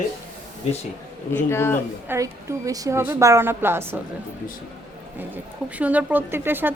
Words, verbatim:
বেশি ওজন বললাম না আর একটু বেশি হবে বারো আনা প্লাস হবে বেশি। এই যে খুব সুন্দর প্রত্যেকটার সাথে